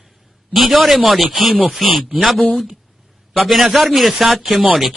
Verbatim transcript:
دیدار مالکی مفید نبود و به نظر می رسد که مالکی